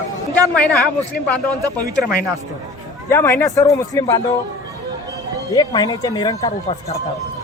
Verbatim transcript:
रमजान महिना हा मुस्लिम बांधवांचा पवित्र महिना असतो। या महिन्यात सर्व मुस्लिम बांधव एक महिन्याचे निरंकार उपास करतात।